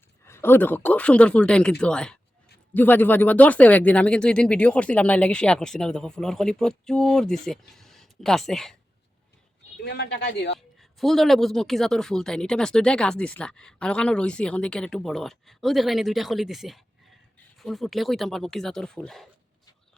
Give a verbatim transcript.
ও দেখো খুব সুন্দর ফুল টাইম কিন্তু হয় জুফা জুফা জুফা ধরছেও একদিন আমি কিন্তু এদিন ভিডিও করছিলাম না লাগে শেয়ার করছি না দেখো ফুলের কলি প্রচুর দিছে গাছে তুমি আমার টাকা দিও ফুল ধরলে বুঝবো কি জাতর ফুল তাই এটা ব্যস্ত দেয় গাছ দিছিলা আর ওখানে রয়েছি এখন দেখি আর একটু বড় আর ও দেখলেন দুইটা কলি দিছে ফুল ফুটলে কইতাম পারবো কি জাতর ফুল